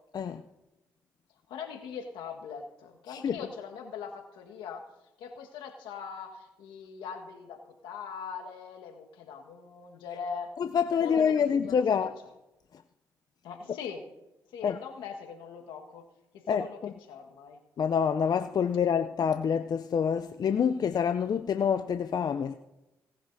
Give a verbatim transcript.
Eh, Ora mi pigli il tablet, che anch'io ho sì. la mia bella fattoria, che a quest'ora c'ha gli alberi da potare, le mucche da mungere, Ti ho fatto non vedere vedi via che di situazione giocare. c'è. Eh, sì, sì, è Eh, da un mese che non lo tocco, chissà quello che ecco. c'è ormai. Madonna, va a spolverare il tablet. sto- Le mucche saranno tutte morte di fame.